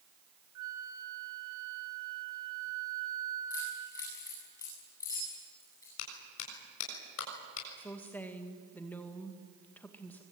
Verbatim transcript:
So saying, the gnome took himself